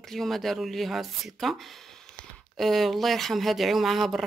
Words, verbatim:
اليوم داروا ليها السلكه، أه الله يرحم هذه عيو معاها بالرحمه.